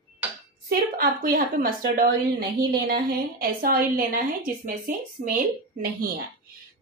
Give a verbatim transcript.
सिर्फ आपको यहाँ पे मस्टर्ड ऑयल नहीं लेना है, ऐसा ऑयल लेना है जिसमें से स्मेल नहीं आए।